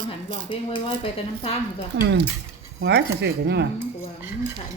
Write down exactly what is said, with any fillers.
หันลองเพลงไว้ๆไปแต่น้ำตาลก็อืมไว้สิกันยังไง